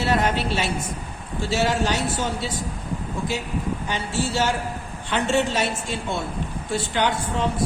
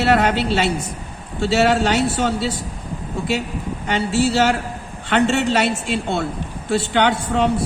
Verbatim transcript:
are having lines. So there are lines on this, okay, and these are one hundred lines in all. So it starts from